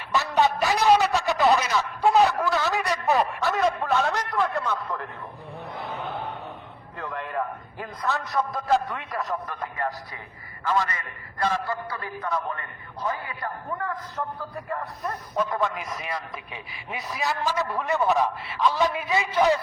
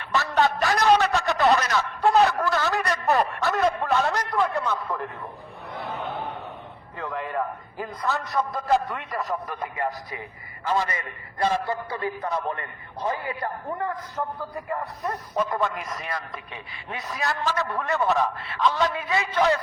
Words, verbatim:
বান্দা জাহান্নামে তাকাতে হবে না, তোমার গুনাহ আমি দেখবো, আমি রব্বুল আলামিন তোমাকে মাফ করে দিব। প্রিয় ভাইরা, ইনসান শব্দটা দুইটা শব্দ থেকে আসছে। আমাদের যারা তত্ত্ববিদ তারা বলেন হয় এটা উনাস শব্দ থেকে আসছে অথবা নিসিয়ান থেকে। নিসিয়ান মানে ভুলে ভরা। আল্লাহ নিজেই চয়েস